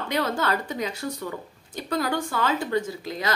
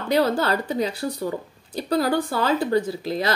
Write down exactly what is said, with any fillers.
அப்படியே வந்து அடுத்த ரியாக்ஷன்ஸ் வரும். இப்போ நடுவு சால்ட் பிரிட்ஜ் இருக்கு இல்லையா,